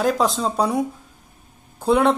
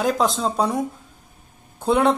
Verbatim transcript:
ਸਾਰੇ ਪਾਸੋਂ ਆਪਾਂ ਨੂੰ ਖੋਲ੍ਹਣਾ